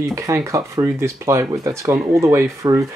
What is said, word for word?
You can cut through this plywood that's gone all the way through